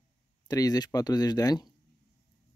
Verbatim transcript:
treizeci patruzeci de ani.